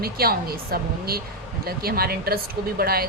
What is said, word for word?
में क्या होंगे, सब होंगे, मतलब कि हमारे इंटरेस्ट को भी बढ़ाएगा।